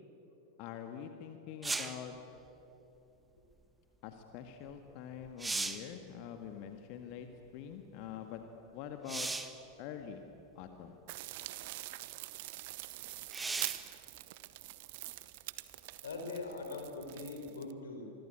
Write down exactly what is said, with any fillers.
Are we thinking about a special time of year? Uh, we mentioned late spring, uh, but what about early autumn? Early autumn would be good to